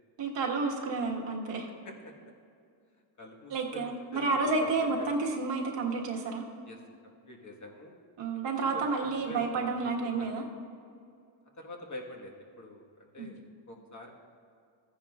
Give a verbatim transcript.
ఈ తలలో మూసుకునేదాన్ని అంతే. కళ్ళు లైక్ మూసుకొని మరి ఆ రోజైతే మొత్తానికి సినిమా అయితే కంప్లీట్ చేసారా? యెస్. కంప్లీట్ చేశాము. హ్మ్. దాని తర్వాత మళ్ళీ భయపడడం ఇలాంటివేం లేదా? ఆ తర్వాత భయపడలేదు. ఎప్పుడు అంటే హ్మ్. ఒక్కొక్కసారి